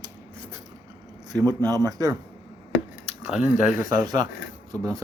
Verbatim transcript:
Simot mga master. Kanin dahil sa salsa. Sobrang